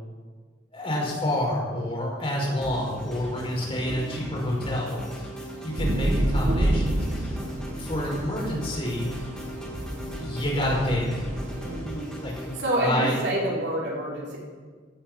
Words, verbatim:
as far or as long, or we're going to stay in a cheaper hotel. You can make a combination. For an emergency, you got to pay it. Like, so, and you say the word emergency